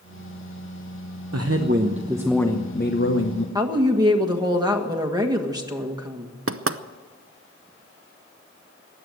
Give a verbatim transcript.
A headwind this morning made rowing. How will you be able to hold out when a regular storm comes?